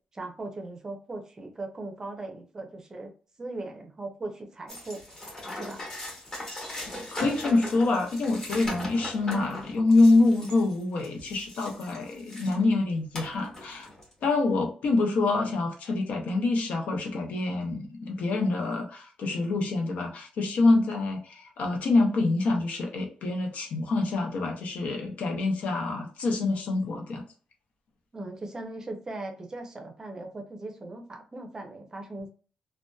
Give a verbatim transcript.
然后就是说获取一个更高的一个就是资源，然后获取财富，是吧？可以这么说吧，毕竟我觉得人一生嘛，庸庸碌碌无为，其实大概难免有点遗憾。当然，我并不是说想要彻底改变历史啊，或者是改变别人的就是路线，对吧？就希望在呃尽量不影响就是哎别人的情况下，对吧？就是改变一下自身的生活这样子。嗯，就相当于是在比较小的范围或自己所能把控的范围发生